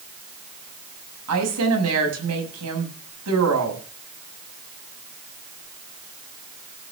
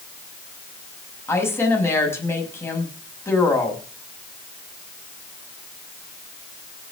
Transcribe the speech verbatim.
I sent him there to make him thorough.